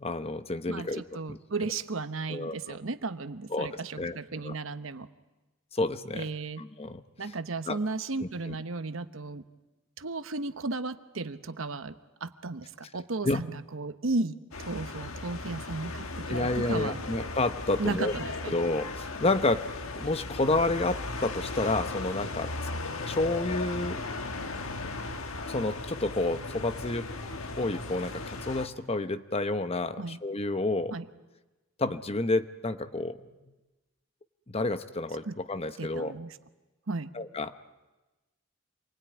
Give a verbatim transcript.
あの、全然理まあ、ちょっ解できませんと嬉しくはないうん。ですよね、多分、それがそうですね。食卓にうん。並んでも。そうですね。ええ、うん。なんかじゃあ、なそんなシンプルうんうん。な料理だと、豆腐にこだわってるとかはあったんですか？お父いやさんがこう、いい豆腐を豆腐屋さんで買ってくいるやいやいや、とかはなかったと思なかったんですか？うんですけど、なんか、もしこだわりがあったとしたら、そのなんか、つ醤油その、ちょっとこう、そばつゆっぽい、こうなんか鰹出汁とかを入れたようなはい。醤油を、はい。多分自分でなんかこう誰が作ったのか作っ分かんないすけてたんど、ですか？はい。なんか